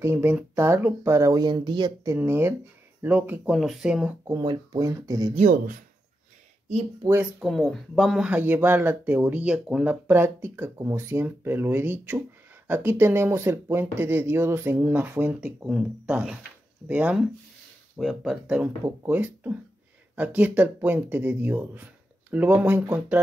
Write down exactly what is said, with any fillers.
que inventarlo para hoy en día tener lo que conocemos como el puente de diodos. Y pues como vamos a llevar la teoría con la práctica, como siempre lo he dicho, aquí tenemos el puente de diodos en una fuente conmutada. Veamos, voy a apartar un poco esto. Aquí está el puente de diodos. Lo vamos a encontrar